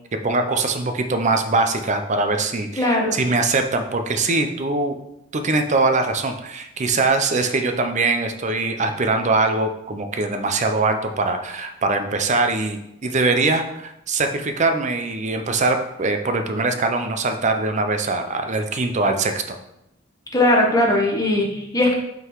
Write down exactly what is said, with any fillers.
que ponga cosas un poquito más básicas para ver si, claro. si me aceptan, porque sí, tú, tú tienes toda la razón. Quizás es que yo también estoy aspirando a algo como que demasiado alto para, para empezar y, y debería sacrificarme y empezar eh, por el primer escalón, no saltar de una vez a- a- al quinto, al sexto. Claro, claro, y, y, y es